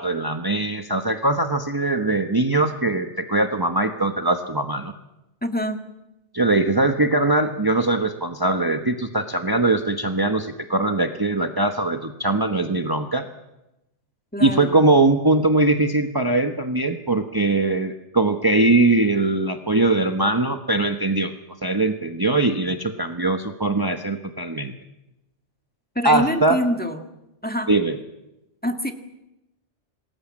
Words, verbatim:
en la mesa, o sea, cosas así de, de niños que te cuida tu mamá y todo te lo hace tu mamá, ¿no? Ajá. Yo le dije, ¿sabes qué, carnal? Yo no soy responsable de ti, tú estás chambeando, yo estoy chambeando, si te corren de aquí de la casa o de tu chamba no es mi bronca. Y fue Claro. como un punto muy difícil para él también, porque como que ahí el apoyo de hermano, pero entendió, o sea, él entendió y, y de hecho cambió su forma de ser totalmente. Pero ahí no Hasta, entiendo. Ajá. dime, Ah, sí.